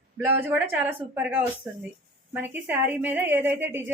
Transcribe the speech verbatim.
Blouse కూడా చాలా super గా వస్తుంది. మనకి శారీ మీద ఏదైతే డిజైన్